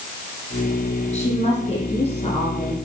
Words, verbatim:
She must get used to all this.